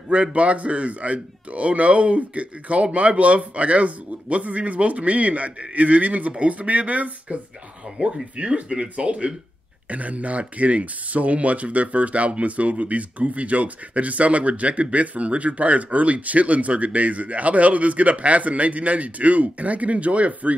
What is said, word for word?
Red boxers. I, oh no, called my bluff. I guess, what's this even supposed to mean? Is it even supposed to be a diss? Because I'm more confused than insulted. And I'm not kidding, so much of their first album is filled with these goofy jokes that just sound like rejected bits from Richard Pryor's early Chitlin Circuit days. How the hell did this get a pass in nineteen ninety-two? And I can enjoy a free